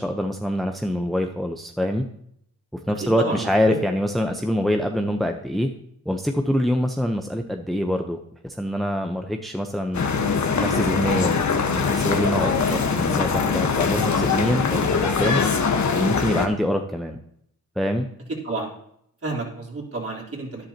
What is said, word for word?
هاقدر مثلًا أمنع نفسي من الموبايل خالص فاهم؟ وفي نفس أكيد الوقت طبعًا. مش عارف يعني مثلًا أسيب الموبايل قبل النوم بقد إيه، وأمسكه طول اليوم مثلًا مسألة قد إيه برضه، بحيث إن أنا ما ارهقش مثلًا نفسي ذهنيًا، بحيث إن أنا أبقى مرهق ذهنيًا زائد إن ممكن يبقى عندي أرق كمان، فاهم؟ أكيد طبعًا، فاهمك مضبوط طبعًا، أكيد أنت محتاج